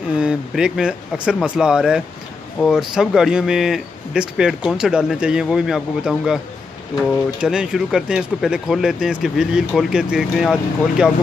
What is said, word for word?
Break में अक्सर मसला आ रहा है और सब गाड़ियों में डिस्क पैड कौन से डालने चाहिए वो भी मैं आपको बताऊंगा। तो चलें शुरू करते हैं। इसको पहले खोल लेते हैं, इसके व्हील व्हील खोल के देखते हैं, आज खोल के आपको